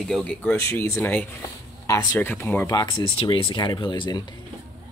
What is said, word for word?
to go get groceries, and I asked for a couple more boxes to raise the caterpillars in.